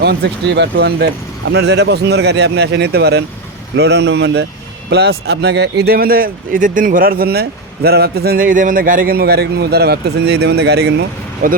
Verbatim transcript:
One sixty বা two hundred আপনার যেটা পছন্দের গাড়ি আপনি এসে নিতে পারেন লোডাউনের মধ্যে। প্লাস আপনাকে ঈদের মধ্যে ঈদের দিন ঘোরার জন্য যারা ভাবতেছেন যে ঈদের মধ্যে গাড়ি কিনবো গাড়ি কিনবো যারা ভাবতেছেন যে ঈদের মধ্যে গাড়ি কিনবো ওদের